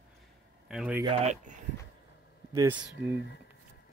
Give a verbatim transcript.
And we got this